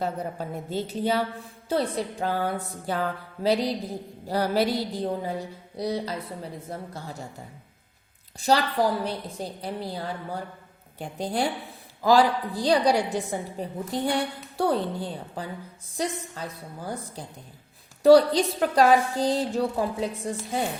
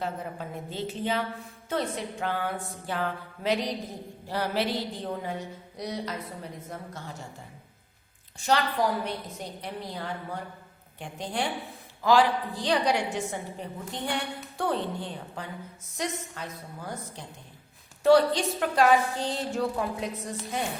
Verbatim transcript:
अगर अपन ने देख लिया तो इसे ट्रांस या मेरिडी मेरिडियोनल आइसोमेरिज्म कहा जाता है। शॉर्ट फॉर्म में इसे एम ई आर मर कहते हैं। और ये अगर एडजेसेंट में होती हैं तो इन्हें अपन सिस आइसोमर्स कहते हैं। तो इस प्रकार के जो कॉम्प्लेक्सेस हैं